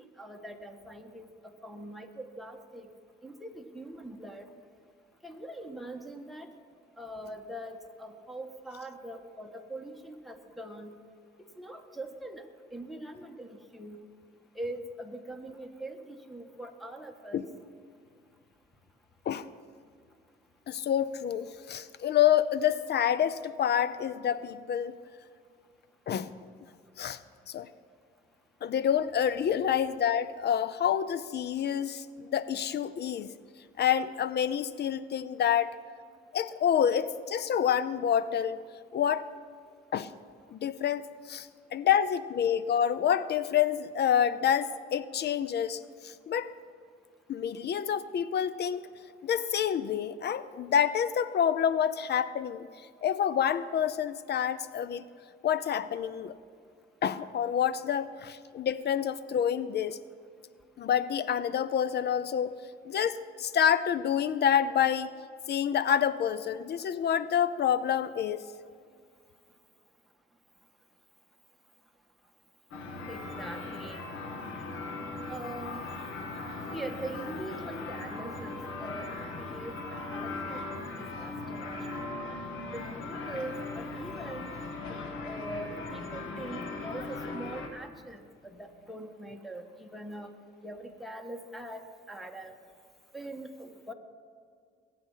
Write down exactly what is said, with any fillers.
uh, that uh, scientists uh, found microplastics inside the human blood. Can you imagine that? Uh, that's uh, how far the water pollution has gone. It's not just an environmental issue, it's uh, becoming a health issue for all of us. So true. You know, the saddest part is the people, sorry, they don't uh, realize that uh, how the serious the issue is, and uh, many still think that it's oh it's just a one bottle. What difference does it make, or what difference uh, does it changes? But millions of people think the same way, and that is the problem. What's happening if a one person starts uh, with what's happening, or what's the difference of throwing this, but the another person also just start to doing that by seeing the other person. This is what the problem is. Exactly. Uh, Here, the individual carelessness uh, creates a collective disaster. The universe, or even uh, people think there is a small actions uh, that don't matter. Even uh, every careless act add up. When